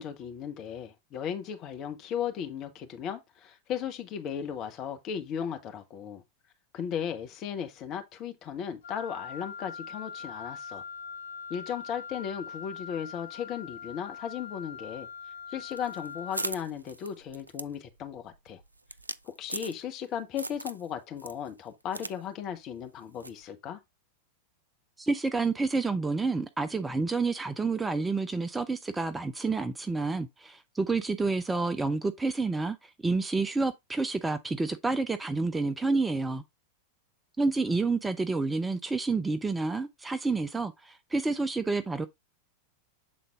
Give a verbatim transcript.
적이 있는데 여행지 관련 키워드 입력해두면 새 소식이 메일로 와서 꽤 유용하더라고. 근데 에스엔에스나 트위터는 따로 알람까지 켜놓진 않았어. 일정 짤 때는 구글 지도에서 최근 리뷰나 사진 보는 게 실시간 정보 확인하는데도 제일 도움이 됐던 것 같아. 혹시 실시간 폐쇄 정보 같은 건 더 빠르게 확인할 수 있는 방법이 있을까? 실시간 폐쇄 정보는 아직 완전히 자동으로 알림을 주는 서비스가 많지는 않지만 구글 지도에서 영구 폐쇄나 임시 휴업 표시가 비교적 빠르게 반영되는 편이에요. 현지 이용자들이 올리는 최신 리뷰나 사진에서 폐쇄 소식을 바로